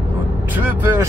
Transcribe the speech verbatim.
Typisch